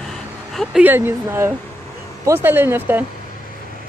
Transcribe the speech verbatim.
Я не знаю. Posta или эн эф ти?